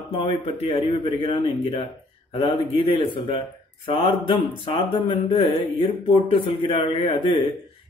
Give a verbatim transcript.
ஆத்மாவை பற்றி அறிவு பெறுகிறான் என்கிறார். அதாவது கீதையில சொல்றார். சார்த்தம், சார்த்தம் என்று ஈர்ப்போட்டு சொல்கிறார்களே, அது